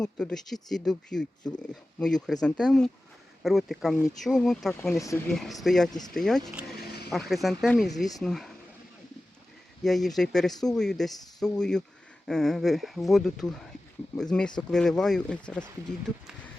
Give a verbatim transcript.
то дощі ці доб'ють цю мою хризантему. Ротикам нічого, так вони собі стоять і стоять. А хризантемі, звісно, я її вже й пересовую, десь совую, воду ту з мисок виливаю. Ось зараз підійду.